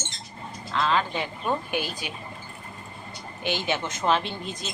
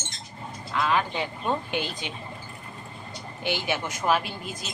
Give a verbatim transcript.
আর দেখো এই যে এই দেখো সয়াবিন ভিজিয়ে